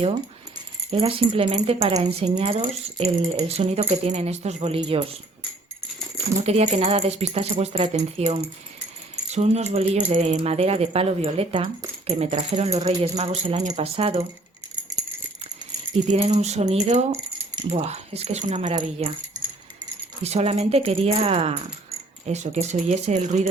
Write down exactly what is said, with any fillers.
era simplemente para enseñaros el, el sonido que tienen estos bolillos. No quería que nada despistase vuestra atención. Son unos bolillos de madera de palo violeta que me trajeron los Reyes Magos el año pasado y tienen un sonido, ¡buah!, es que es una maravilla. Y solamente quería eso, que se oyese el ruido